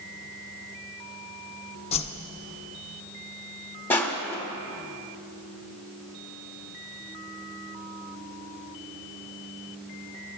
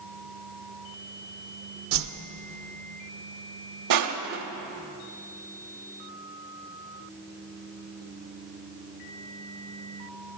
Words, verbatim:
(no speech)